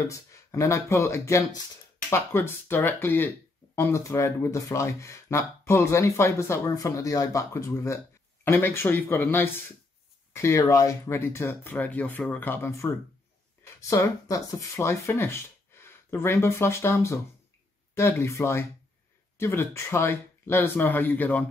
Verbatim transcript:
and then I pull against, backwards directly on the thread with the fly, and that pulls any fibres that were in front of the eye backwards with it, and it makes sure you've got a nice clear eye ready to thread your fluorocarbon through. So that's the fly finished. The Rainbow Flash Damsel. Deadly fly. Give it a try. Let us know how you get on.